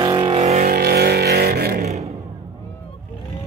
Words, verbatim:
(no speech)